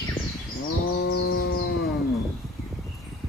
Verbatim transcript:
(no speech)